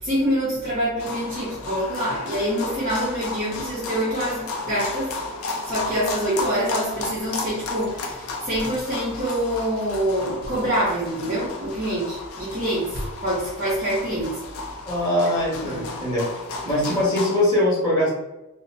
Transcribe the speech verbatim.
cinco minutos de trabalho pra gente, tipo, volta lá. E aí no final do meu dia eu preciso ter oito horas gastas, só que essas oito horas elas precisam ser, tipo, cem por cento cobráveis, entendeu? Do cliente, de clientes, pode ser quaisquer clientes. Ah, entendeu? Mas tipo assim, se você, vamos supor, gastar